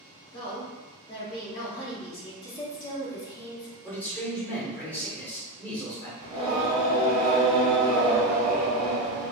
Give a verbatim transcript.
No, there being no honeybees here to sit still with his hands. But did strange men bring a sickness? Measles, man.